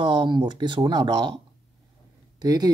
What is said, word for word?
cho một cái số nào đó. Thế thì